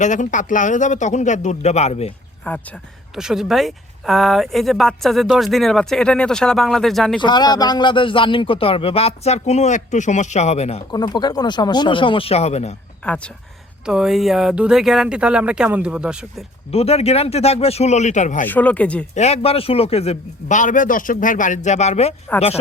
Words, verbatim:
যখন পাতলা হয়ে যাবে তখন গায়ে দুধটা বাড়বে। আচ্ছা, তো সজীব ভাই এই যে বাচ্চা যে দশ দিনের বাচ্চা, এটা নিয়ে তো সারা বাংলাদেশ জার্নি করতে পারবে? সারা বাংলাদেশ জার্নি করতে পারবে, বাচ্চার কোনো একটু সমস্যা হবে না, কোনো প্রকার কোনো সমস্যা কোনো সমস্যা হবে না। আচ্ছা, তো এই দুধের গ্যারান্টি তাহলে আমরা কেমন দিব দর্শকদের? দুধের গ্যারান্টি থাকবে ষোলো লিটার ভাই, ষোলো কেজি একবারে ষোলো কেজি বাড়বে, দর্শক ভাইয়ের বাড়ির যা বাড়বে।